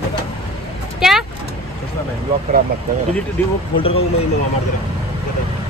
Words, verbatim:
क्या? ब्लॉक खराब मत करो। डिलीट वो फोल्डर को मैं मार दे रहा हूँ।